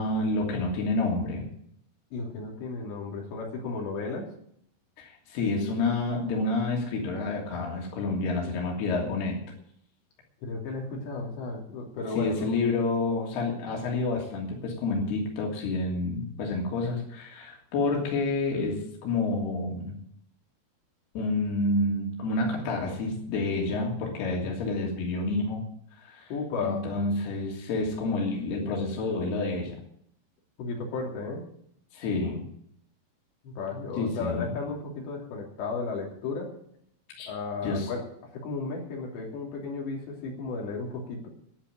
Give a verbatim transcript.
Ah, lo que no tiene nombre. Lo que no tiene nombre, son así como novelas. Sí, es una de una escritora de acá, es colombiana, se llama Piedad Bonet. Creo que la he escuchado, ¿sabes? Pero Sí, ese bueno, libro sal- ha salido bastante pues como en TikToks y en, pues, en cosas, porque es como, un- como una catarsis de ella, porque a ella se le desvivió un hijo, upa, entonces es como el, el proceso de duelo de ella. un poquito fuerte, ¿eh? Sí, Va, sí, yo la verdad es que sí, ando un poquito desconectado de la lectura. Ah, bueno, Dios, hace como un mes que me pegué con un pequeño vicio así como de leer un poquito.